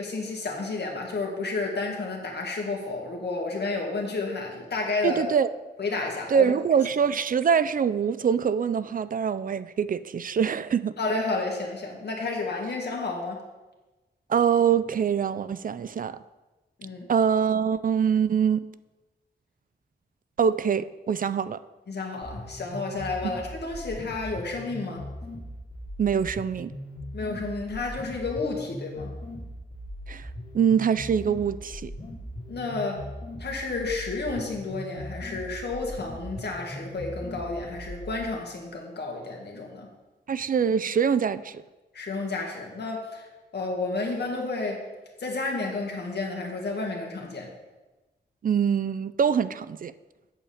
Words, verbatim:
信息详细一点吧，就是不是单纯的答是或否。如果我这边有问句的话，大概的对对对回答一下。对，如果说实在是无从可问的话，当然我也可以给提示。好嘞，好嘞，行行，那开始吧。你已经想好了吗？OK，让我想一下。嗯嗯，OK，我想好了。你想好了，行，那我先来问了，这个东西它有生命吗？没有生命。没有生命，它就是一个物体，对吗？嗯，它是一个物体。那它是实用性多一点，还是收藏价值会更高一点，还是观赏性更高一点那种呢？它是实用价值。实用价值。那呃，我们一般都会在家里面更常见的，还是说在外面更常见？嗯，都很常见。